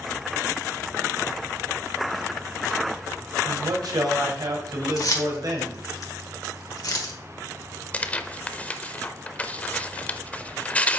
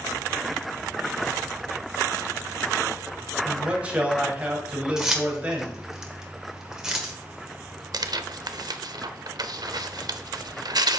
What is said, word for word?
What shall I have to live for then?